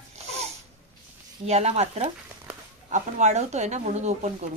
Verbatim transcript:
याला मात्र आपण वाढवतोय ना म्हणून ओपन करू.